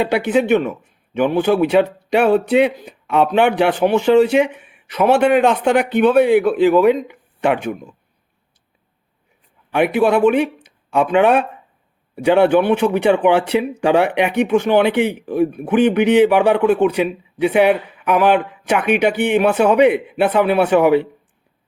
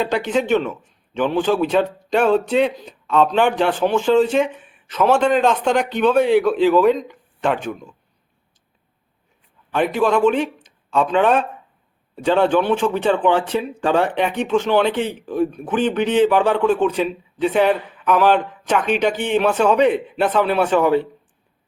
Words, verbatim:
বিচারটা কিসের জন্য? জন্মছক বিচারটা হচ্ছে আপনার যা সমস্যা রয়েছে সমাধানের রাস্তাটা কীভাবে এগোবেন তার জন্য। আরেকটি কথা বলি, আপনারা যারা জন্মছক বিচার করাচ্ছেন তারা একই প্রশ্ন অনেকেই ঘুরিয়ে ফিরিয়ে বারবার করে করছেন যে স্যার আমার চাকরিটা কি এ মাসে হবে না সামনে মাসে হবে।